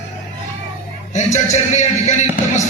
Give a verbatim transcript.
त्यांच्या चरणी या ठिकाणी नमस्कार.